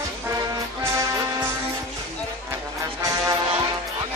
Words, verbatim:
(no speech)